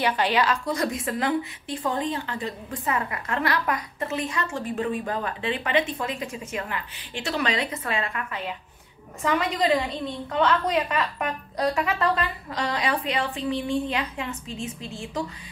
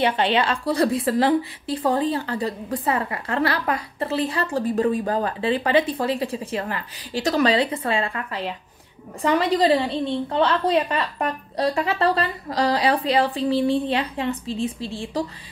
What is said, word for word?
Ya Kak ya, aku lebih seneng Tivoli yang agak besar Kak. Karena apa? Terlihat lebih berwibawa daripada Tivoli yang kecil-kecil. Nah, itu kembali ke selera Kakak ya. Sama juga dengan ini. Kalau aku ya Kak, pak, eh, Kakak tahu kan eh, L V L V mini ya, yang speedy-speedy itu.